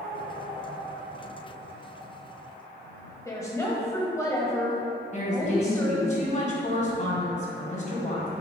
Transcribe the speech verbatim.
There's no fruit whatever. There's getting to be too much correspondence for Mister Watkins.